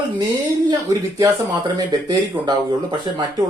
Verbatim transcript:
നേരിയ ഒരു വ്യത്യാസം മാത്രമേ ബത്തേരിക്ക് ഉണ്ടാവുകയുള്ളൂ. പക്ഷെ മറ്റുള്ള